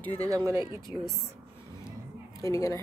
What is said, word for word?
Do this, I'm gonna eat yours and you're gonna